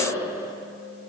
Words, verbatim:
(no speech)